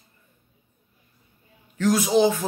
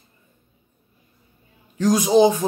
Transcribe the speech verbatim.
You was awful.